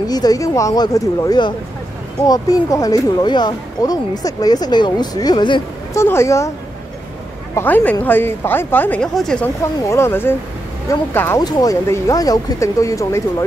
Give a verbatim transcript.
姨就已經話我係佢條女啊！我話邊個係你條女啊？我都唔識你，識你老鼠係咪先？真係㗎，擺明係擺擺明一開始係想昆我啦，係咪先？有冇搞錯啊？人哋而家有決定到要做你條女。